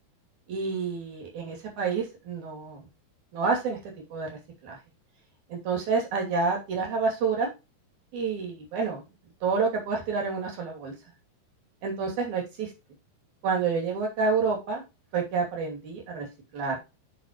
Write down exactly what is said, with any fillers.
y en ese país no, no hacen este tipo de reciclaje. Entonces allá tiras la basura y bueno, todo lo que puedas tirar en una sola bolsa. Entonces no existe. Cuando yo llego acá a Europa fue que aprendí a reciclar.